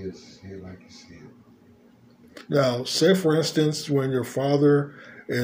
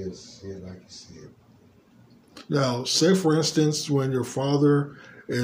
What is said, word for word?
See it like you see it. Now, say for instance, when your father